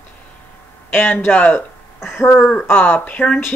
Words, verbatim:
And uh, her uh, parenting